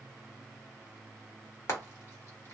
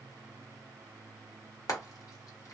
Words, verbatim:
(no speech)